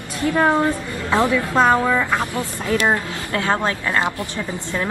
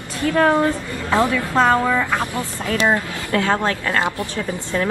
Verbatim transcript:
Tito's, elderflower, apple cider. They have like an apple chip and cinnamon